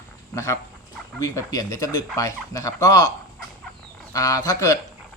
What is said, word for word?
นะครับวิ่งไปเปลี่ยนเดี๋ยวจะดึกไปนะครับก็อ่าถ้าเกิด